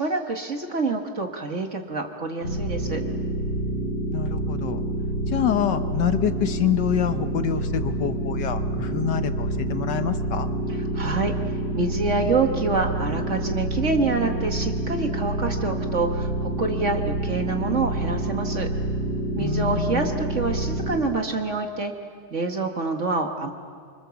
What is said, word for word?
しばらく静かに置くと過冷却が起こりやすいです。なるほど。じゃあ、なるべく振動やホコリを防ぐ方法や工夫があれば教えてもらえますか？はい。水や容器はあらかじめきれいに洗ってしっかり乾かしておくと、ほこりや余計なものを減らせます。水を冷やすときは静かな場所に置いて、冷蔵庫のドアを